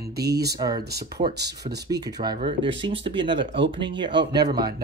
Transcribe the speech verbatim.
These are the supports for the speaker driver. There seems to be another opening here. Oh, never mind.